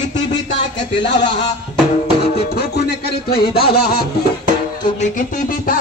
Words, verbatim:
किती भी ताकद लावा, ठोकून करतोय दावा, तुम्ही किती भी